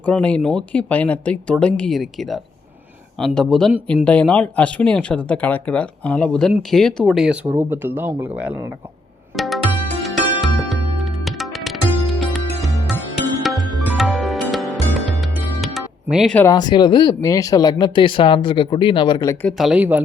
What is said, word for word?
சுக்கிரனை நோக்கி பயணத்தை தொடங்கி இருக்கிறார். அந்த புதன் இன்றைய நாள் அஸ்வினி நட்சத்திரத்தை கடக்கிறார். அதனால் புதன் கேத்துவுடைய ஸ்வரூபத்தில் தான் உங்களுக்கு வேலை நடக்கும். மேஷ ராசி அல்லது மேஷ லக்னத்தை சார்ந்திருக்கக்கூடிய நபர்களுக்கு தலைவலி